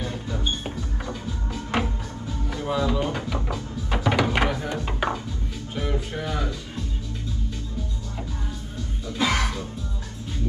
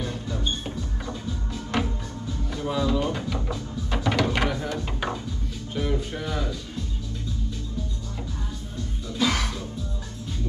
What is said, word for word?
Siemano. Cześć, cześć.